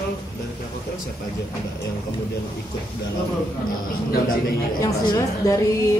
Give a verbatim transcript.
Dan pihak hotel siapa aja yang kemudian ikut dalam uh, yang jelas dari